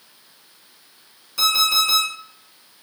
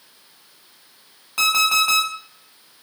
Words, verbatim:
(no speech)